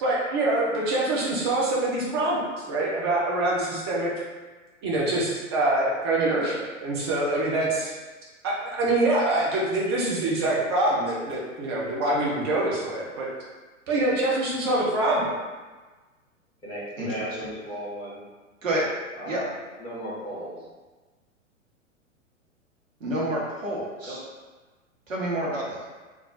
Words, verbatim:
But, you know, the chairperson saw some of these problems, right, about around systemic, you know, just uh, kind of inertia. And so, I mean, that's, I, I mean, yeah, I think this is the exact problem, that, that, you know, why we would go this way. But, but you know, Jefferson saw the problem. Can I, can I ask one small one? Go ahead. Uh, yeah. No more polls. No more polls? No. Tell me more about that.